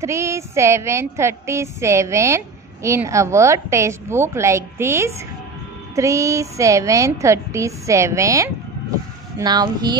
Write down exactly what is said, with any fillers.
three seven thirty-seven in our textbook like this. three seven thirty-seven. Now here